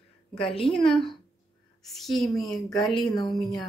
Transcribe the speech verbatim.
Галина с химией. Галина у меня